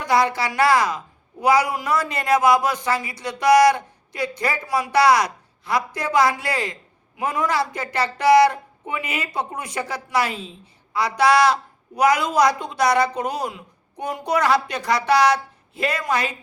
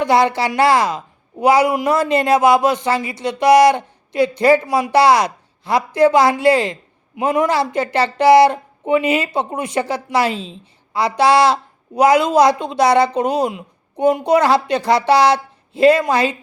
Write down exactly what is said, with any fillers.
धारकांना वाळू न नेण्याबाबत सांगितलं तर ते थेट म्हणतात हप्ते बांधलेत म्हणून आमचे ट्रॅक्टर कोणीही पकडू शकत नाही. आता वाळू वाहतूकदाराकडून कोण कोण हप्ते खातात हे माहीत